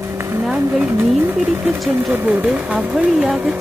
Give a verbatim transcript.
நாங்கள் மீன்பிடிக்கச் சென்றபோது அவ்வழியாக